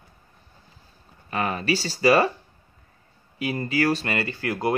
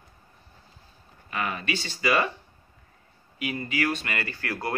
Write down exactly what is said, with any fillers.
Uh, this is the induced magnetic field going